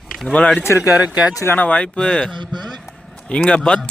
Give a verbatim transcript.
இந்த பால் அடிச்சிருக்காரு. கேட்சுக்கான வாய்ப்பு இங்கே பத்